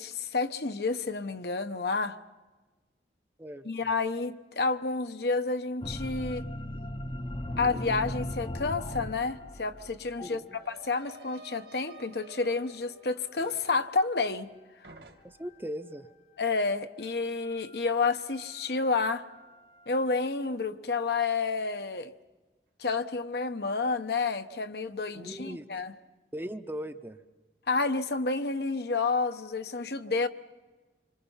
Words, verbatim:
sete dias, se não me engano, lá. E Certo. aí, alguns dias a gente. A viagem você cansa, né? Você, você tira uns dias para Uhum. passear, mas como eu tinha tempo, então eu tirei uns dias para descansar também. Com certeza. É, e, e eu assisti lá. Eu lembro que ela é. Que ela tem uma irmã, né? Que é meio E doidinha. bem doida. Ah, eles são bem religiosos, eles são judeus.